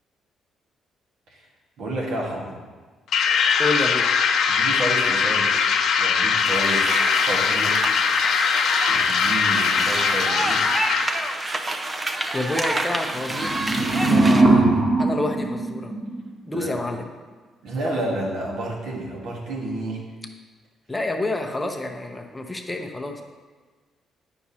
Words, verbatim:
بقول لك يا حمو، قول لي يا باشا. اديني طريقة مثال واديك شوية خطير وتديني مسلسل. يا باشا ساعة فاضي. آه، أنا لوحدي في الصورة. دوس يا معلم. لا لا لا لا، أبرتني أبرتني إيه؟ لا يا أبويا خلاص، يعني مفيش تاني خلاص.